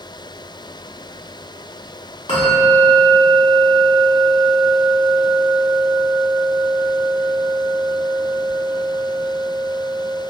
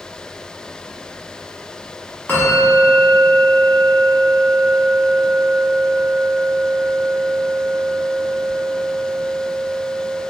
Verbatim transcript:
(no speech)